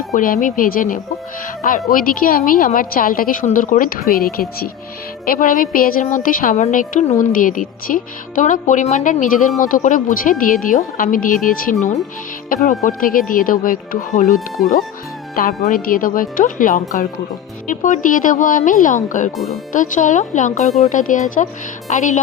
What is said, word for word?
করে আমি ভেজে নেব। আর ওইদিকে আমি আমার চালটাকে সুন্দর করে ধুয়ে রেখেছি। এবার আমি পেঁয়াজের মধ্যে সামান্য একটু নুন দিয়ে দিচ্ছি। তোমরা পরিমাণটা নিজেদের মতো করে বুঝে দিয়ে দিও। আমি দিয়ে দিয়েছি নুন। এবার ওপর থেকে দিয়ে দেবো একটু হলুদ গুঁড়ো, তারপরে দিয়ে দেবো একটু লঙ্কার গুঁড়ো, এরপর দিয়ে দেবো আমি লঙ্কার গুঁড়ো। তো চলো লঙ্কার গুঁড়োটা দেওয়া যাক। আর এই